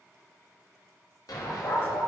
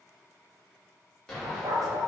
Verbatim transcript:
(no speech)